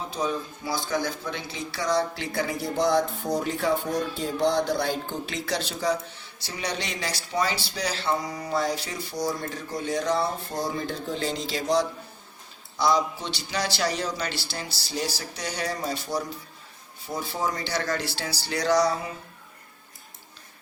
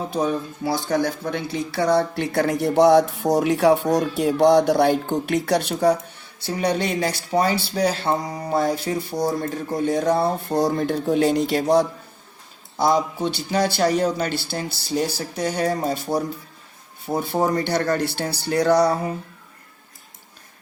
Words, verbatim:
तो माउस का left button click करा, क्लिक करने के बाद फोर लिखा, फोर के बाद राइट को क्लिक कर चुका। सिमिलरली नेक्स्ट पॉइंट्स पे हम फिर फोर मीटर को ले रहा हूँ। फोर मीटर को लेने के बाद आपको जितना चाहिए उतना डिस्टेंस ले सकते हैं। मैं फोर फोर फोर मीटर का डिस्टेंस ले रहा हूँ।